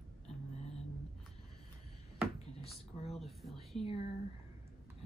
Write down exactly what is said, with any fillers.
And then get a squirrel to fill here.